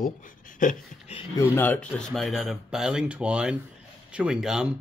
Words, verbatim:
You'll note it's made out of baling twine, chewing gum,